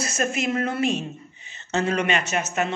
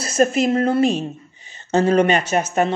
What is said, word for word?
să fim lumini în lumea aceasta.